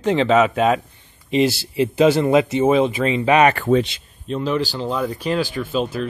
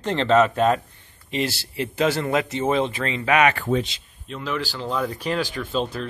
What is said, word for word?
thing about that is it doesn't let the oil drain back, which you'll notice in a lot of the canister filters.